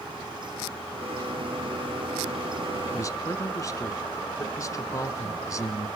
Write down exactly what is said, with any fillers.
It is quite understood that Mister Barton is in